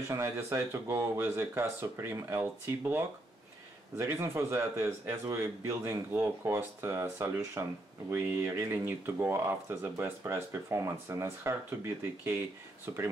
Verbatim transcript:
I decided to go with a Cast Supreme L T block. The reason for that is, as we're building low-cost uh, solution, we really need to go after the best price performance, and it's hard to beat a K Supreme